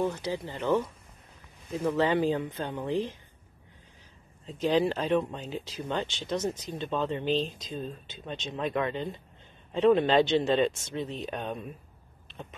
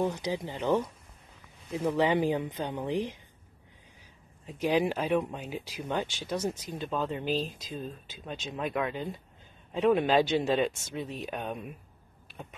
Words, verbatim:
Dead nettle in the Lamium family. Again, I don't mind it too much. It doesn't seem to bother me too too much in my garden. I don't imagine that it's really um, a